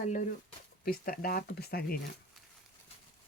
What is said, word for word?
നല്ലൊരു പിസ്ത ഡാർക്ക് പിസ്ത ഗ്രീനാണ്.